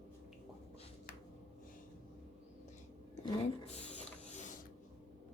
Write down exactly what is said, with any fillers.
Evet.